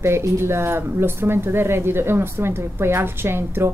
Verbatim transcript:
Il, lo strumento del reddito è uno strumento che poi ha al centro